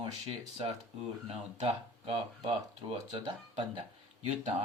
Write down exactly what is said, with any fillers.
شيء سات ur نو ده قاف با ترو تصدق بنده يوتا